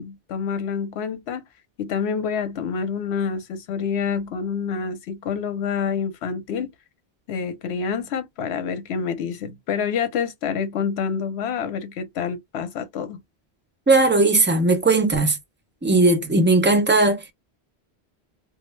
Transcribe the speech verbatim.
tomarlo en cuenta. Y también voy a tomar una asesoría con una psicóloga infantil de crianza para ver qué me dice. Pero ya te estaré contando, va a ver qué tal pasa todo. Claro, Isa, me cuentas. Y, de- y me encanta